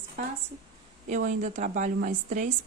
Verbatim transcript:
espaço, eu ainda trabalho mais três